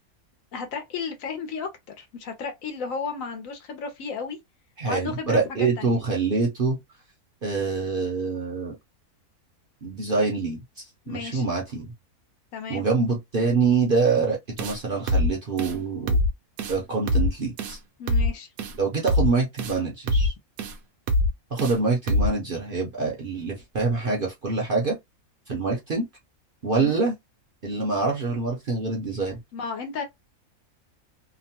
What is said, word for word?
هترقي اللي فاهم فيه اكتر، مش هترقي اللي هو ما عندوش خبرة فيه قوي وعنده حلو، خبرة في حاجات رقيته تانية. وخليته آه ديزاين ليد، ماشي، ماشي. ومعاه تيم. تمام. وجنبه التاني ده رقيته مثلا خليته كونتنت ليد. ماشي. لو جيت اخد ماركتنج مانجر، اخد الماركتنج مانجر هيبقى اللي فاهم حاجه في كل حاجه في الماركتنج، مم. ولا اللي ما يعرفش في الماركتنج غير الديزاين؟ ما هو انت